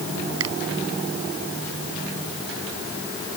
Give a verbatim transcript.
(no speech)